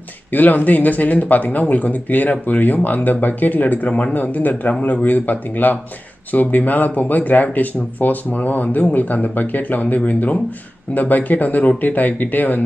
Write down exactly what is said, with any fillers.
இதில் வந்து இந்த சைட்லேருந்து பார்த்தீங்கன்னா உங்களுக்கு வந்து கிளியராக புரியும். அந்த பக்கெட்டில் எடுக்கிற மண் வந்து இந்த ட்ரம்மில் விழுது பார்த்தீங்களா. ஸோ இப்படி மேலே போகும்போது கிராவிடேஷனல் ஃபோர்ஸ் மூலமாக வந்து உங்களுக்கு அந்த பக்கெட்டில் வந்து விழுந்துடும். அந்த பக்கெட் வந்து ரொட்டேட் ஆகிக்கிட்டே வந்து